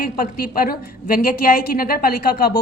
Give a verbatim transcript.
पक्ति पर व्यंग्य किया है कि नगर पालिका का